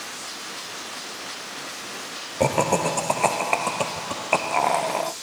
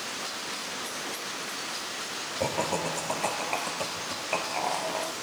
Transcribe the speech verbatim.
(no speech)